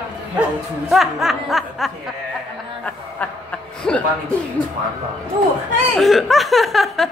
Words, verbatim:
跳出去了，我的天！我帮你停船了。不，哎。